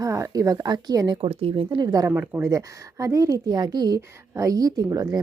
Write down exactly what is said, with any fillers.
ಇವಾಗ ಅಕ್ಕಿಯನ್ನೇ ಕೊಡ್ತೀವಿ ಅಂತ ನಿರ್ಧಾರ ಮಾಡ್ಕೊಂಡಿದೆ. ಅದೇ ರೀತಿಯಾಗಿ ಈ ತಿಂಗಳು ಅಂದರೆ